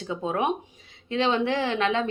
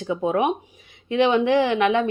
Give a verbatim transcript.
வச்சுக்க போகிறோம். இதை வந்து நல்லா